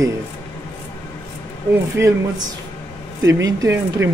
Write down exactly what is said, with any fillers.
Un film îți te minte în primul